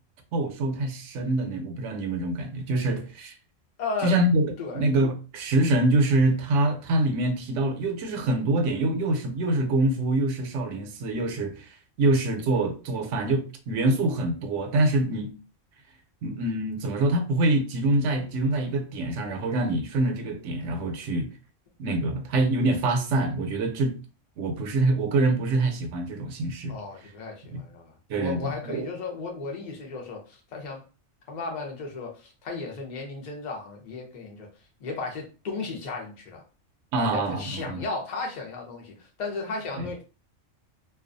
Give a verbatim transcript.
透收太深的那，我不知道你有没有这种感觉，就是就呃，像那个对，那个食神，就是它它里面提到了，又就是很多点，又又是又是功夫，又是少林寺，又是又是做做饭，就元素很多，但是你嗯嗯怎么说，它不会集中在集中在一个点上，然后让你顺着这个点，然后去那个，它有点发散，我觉得这我不是太我个人不是太喜欢这种形式。哦，你不太喜欢是吧？对对对，我我还可以，就是我说我我的意思就是说，他想他慢慢的就是说，他也是年龄增长，也给就也把一些东西加进去了，啊啊啊，他想啊啊要他想要的东西，但是他想要的东对西